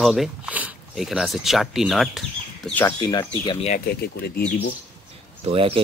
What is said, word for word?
হবে। এখানে আছে চারটি নাট, তো চারটি নাটটিকে আমি একে একে করে দিয়ে দিব। তো একে